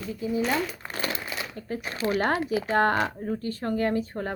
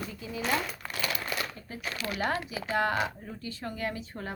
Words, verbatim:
এদিকে নিলাম একটা ছোলা, যেটা রুটির সঙ্গে আমি ছোলা